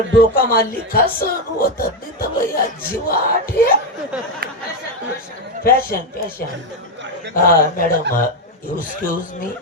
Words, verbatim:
डोका मारली का सण होत या जीवाट फॅशन फॅशन हा मॅडम एक्सक्यूज मी